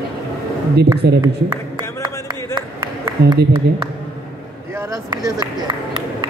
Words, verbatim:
दीपक sir अपेक्षा cameraman भी इधर। हाँ दीपक है, या रस भी ले सकते हैं।